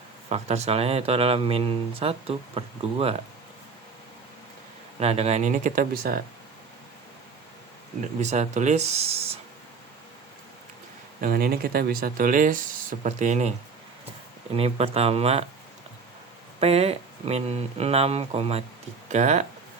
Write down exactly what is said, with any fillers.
Faktor salahnya itu adalah min satu per dua. Nah, dengan ini kita bisa bisa tulis dengan ini kita bisa tulis seperti ini. Ini pertama P min enam koma tiga